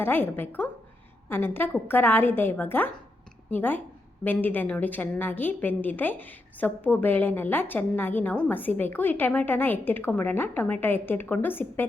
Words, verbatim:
ಥರ ಇರಬೇಕು. ಆನಂತರ ಕುಕ್ಕರ್ ಆರಿದೆ. ಇವಾಗ ಈಗ ಬೆಂದಿದೆ ನೋಡಿ, ಚೆನ್ನಾಗಿ ಬೆಂದಿದೆ. ಸೊಪ್ಪು ಬೇಳೆನೆಲ್ಲ ಚೆನ್ನಾಗಿ ನಾವು ಮಸಿಬೇಕು. ಈ ಟೊಮೆಟೊನ ಎತ್ತಿಟ್ಕೊಂಬಿಡೋಣ. ಟೊಮೆಟೊ ಎತ್ತಿಟ್ಕೊಂಡು ಸಿಪ್ಪೆ